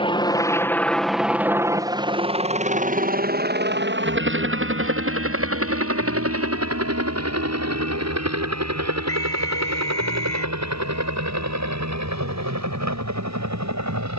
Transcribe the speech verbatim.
(no speech)